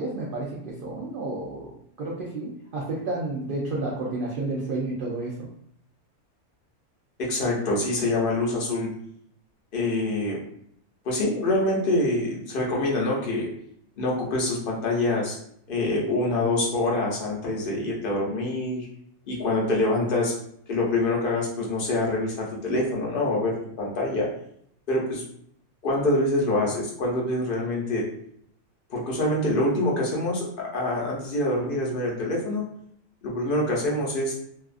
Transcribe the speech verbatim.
me parece que son, o creo que sí, afectan de hecho la coordinación del sueño y todo eso. Exacto, sí se llama luz azul. Eh, pues sí, realmente se recomienda, ¿no? Que no ocupes tus pantallas eh, una o dos horas antes de irte a dormir y cuando te levantas, que lo primero que hagas pues no sea revisar tu teléfono, ¿no? O ver tu pantalla. Pero pues, ¿cuántas veces lo haces? ¿Cuántas veces realmente? Porque usualmente lo último que hacemos a- a- antes de ir a dormir es ver el teléfono. Lo primero que hacemos es